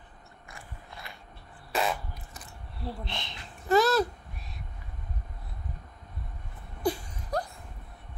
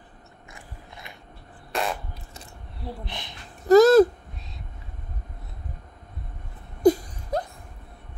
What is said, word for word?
Mm.